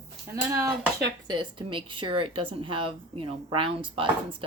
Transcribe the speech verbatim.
And then I'll check this to make sure it doesn't have, you know, brown spots and stuff.